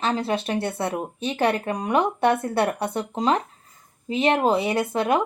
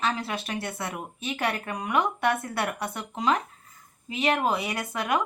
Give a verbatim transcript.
ఆమె స్పష్టం చేశారు. ఈ కార్యక్రమంలో తహసీల్దార్ అశోక్ కుమార్, విఆర్ఓ ఏలేశ్వరరావు,